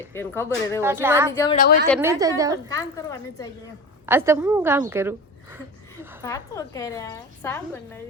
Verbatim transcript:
એને ખબર જ હોય શિવાની જમડા હોય ત્યારે નહીં થઈ જાવ કામ કરવા ન જાય આજ તો હું કામ કરું ભાતો કર્યા સા બનાવી